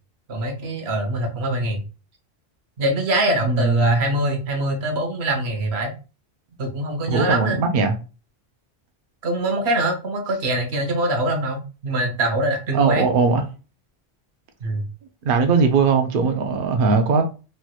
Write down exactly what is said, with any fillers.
Còn mấy cái ờ mới thật không phải ba ngàn. Vậy cái giá dao động từ Ừ. à, hai mươi hai mươi tới bốn mươi lăm ngàn thì phải, tôi cũng không có nhớ lắm Ủa nữa. mắc vậy? Có món khác nữa, có món có chè này kia nữa chứ không có tàu hũ đâu đâu, nhưng mà tàu hũ là đặc trưng Ồ của ồ quán. ồ. Ừ. Làm đấy có gì vui không chú? Ờ, hả, có